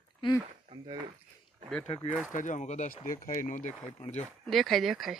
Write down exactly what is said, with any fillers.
અંદર બેઠક વ્યવસ્થા જો કદાચ દેખાય ન દેખાય પણ જો દેખાય દેખાય